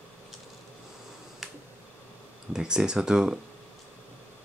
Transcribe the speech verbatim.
넥스에서도